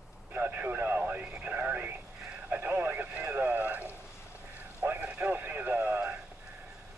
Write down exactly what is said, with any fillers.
Not true now. You can hardly. I told him I could see the. Well, I can still see the